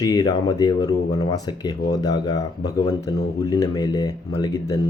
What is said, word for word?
ಶ್ರೀರಾಮದೇವರು ವನವಾಸಕ್ಕೆ ಹೋದಾಗ ಭಗವಂತನು ಹುಲ್ಲಿನ ಮೇಲೆ ಮಲಗಿದ್ದನ್ನು